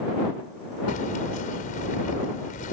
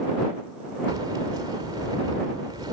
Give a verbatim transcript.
(no speech)